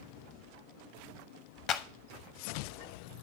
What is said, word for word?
(no speech)